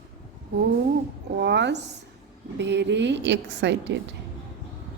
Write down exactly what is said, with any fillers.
who was very excited.